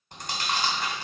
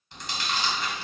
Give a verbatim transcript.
(no speech)